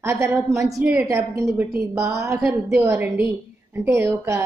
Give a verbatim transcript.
ఆ తర్వాత మంచినీళ్ళ ట్యాప్ కింద పెట్టి బాగా రుద్దేవారండి. అంటే ఒక